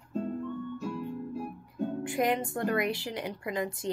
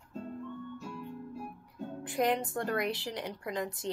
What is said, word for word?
Transliteration and pronunciation.